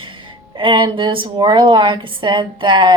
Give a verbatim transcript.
And this warlock said that